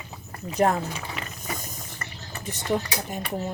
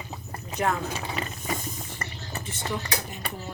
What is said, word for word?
jam. Diyos ko, patayin ko muna.